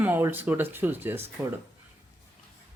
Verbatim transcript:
Moulds కూడా చూస్ చేసుకోవడం.